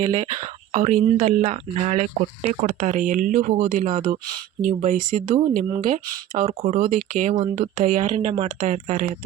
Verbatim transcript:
ಮೇಲೆ ಅವ್ರು ಇಂದಲ್ಲ ನಾಳೆ ಕೊಟ್ಟೇ ಕೊಡ್ತಾರೆ, ಎಲ್ಲೂ ಹೋಗೋದಿಲ್ಲ. ಅದು ನೀವು ಬಯಸಿದ್ದು ನಿಮಗೆ ಅವ್ರು ಕೊಡೋದಕ್ಕೆ ಒಂದು ತಯಾರಿನೇ ಮಾಡ್ತಾ ಇರ್ತಾರೆ.